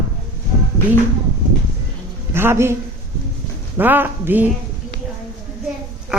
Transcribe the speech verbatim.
भी भाभी भाभी